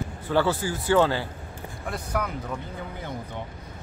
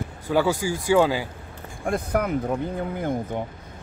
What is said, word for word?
Sulla Costituzione. Alessandro, vieni un minuto.